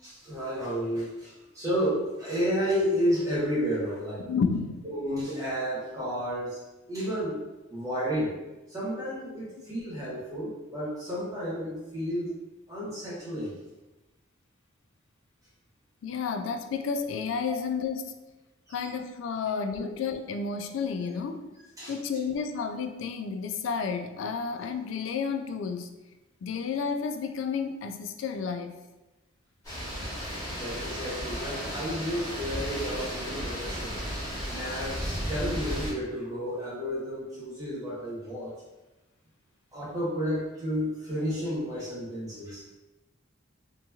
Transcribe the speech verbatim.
Hi, Ollie. So A I is everywhere now, like phones, app, cars, even wiring. Sometimes it feels helpful, but sometimes it feels unsettling. Yeah, that's because A I isn't this kind of uh, neutral emotionally, you know. It changes how we think, decide, uh, and rely on tools. Daily life is becoming assisted life. Yeah, exactly. Like I use A I a lot to medicine. Apps tell me where to go. Algorithm chooses what I watch. Autocorrect to finishing my sentences.